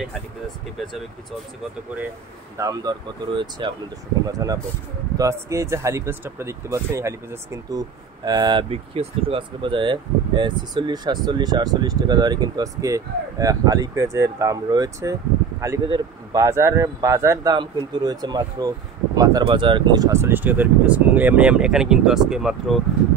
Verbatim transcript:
হালিকাস থেকে বেচা বিক্রি চলছে কত করে, দাম দর কত রয়েছে আপনাদের সকলকে জানাবো। তো আজকে যে হালি পেঁয়াজটা আপনারা দেখতে পাচ্ছেন, এই হালি পেঁয়াজ কিন্তু বিক্রি হচ্ছে আজকের বাজারে ছেচল্লিশ সাতচল্লিশ আটচল্লিশ টাকা দরে কিন্তু আজকে হালি পেঁয়াজের দাম রয়েছে। হালি পেঁয়াজের বাজার বাজার দাম কিন্তু রয়েছে মাত্র মাথার বাজার কিন্তু সাতচল্লিশ টাকা দরে বিক্রি হচ্ছে। এমনি এমনি এখানে কিন্তু আজকে মাত্র